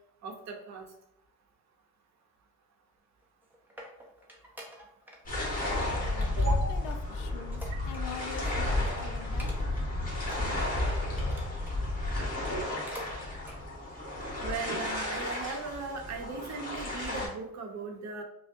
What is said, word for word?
of the past. What kind of issues? I'm always interested in that. Well, uh, I have uh, I recently read a book about the